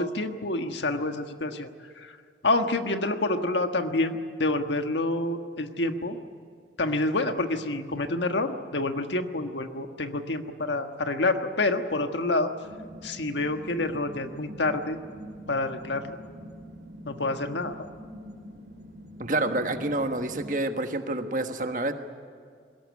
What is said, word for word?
el tiempo y salgo de esa situación. Aunque viéndolo por otro lado también, devolverlo el tiempo también es bueno, porque si cometo un error, devuelvo el tiempo y vuelvo, tengo tiempo para arreglarlo. Pero por otro lado, si veo que el error ya es muy tarde para arreglarlo, no puedo hacer nada. Claro, pero aquí no nos dice que, por ejemplo, lo puedes usar una vez.